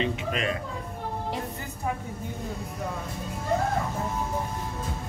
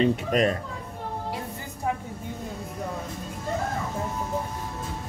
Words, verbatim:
Care. I'm just talking humans.